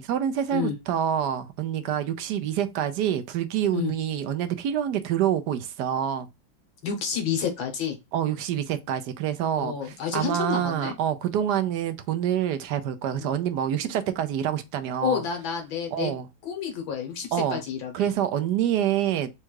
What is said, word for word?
서른세 음, 살부터 언니가 육십이 세까지 음. 불기운이 언니한테 필요한 게 들어오고 있어. 육십이 세까지. 어, 육십이 세까지. 그래서 어, 아직 한참 아마, 남았네. 어, 그동안은 돈을 잘 벌 거야. 그래서 언니 뭐 육십 살 때까지 일하고 어, 싶다며. 나, 나, 내, 내 어, 꿈이 그거야. 어. 육십 세까지 일하기. 그래서 언니의